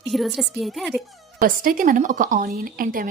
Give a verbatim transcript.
ఈరోజు రెసిపీ అయితే అదే. ఫస్ట్ అయితే మనం ఒక ఆనియన్ అండ్ టమాటో